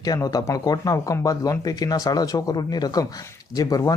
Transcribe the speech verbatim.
શક્યા નહોતા, પણ કોર્ટના હુકમ બાદ લોન પૈકીના સાડા છ કરોડની રકમ જે ભરવાની